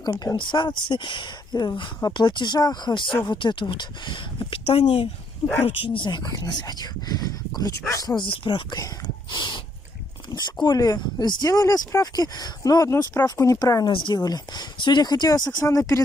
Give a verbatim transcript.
компенсации, о платежах, все вот это вот, о питании. Ну, короче, не знаю, как назвать их. Короче, пришла за справкой. В школе сделали справки, но одну справку неправильно сделали. Сегодня хотела с Оксаной перед